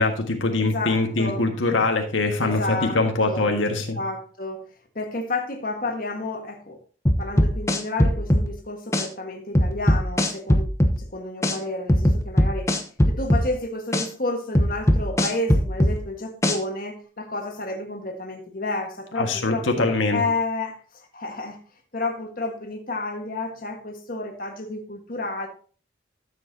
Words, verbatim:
dato tipo di imprinting Esatto, culturale che fanno fatica un po' a esatto, togliersi. esatto. Perché infatti qua parliamo ecco, parlando più in generale questo è un discorso prettamente italiano, secon secondo il mio parere, nel senso che magari se tu facessi questo discorso in un altro paese, come ad esempio il Giappone, la cosa sarebbe completamente diversa. Però Assolut purtroppo totalmente. eh, eh, però purtroppo in Italia c'è questo retaggio di cultura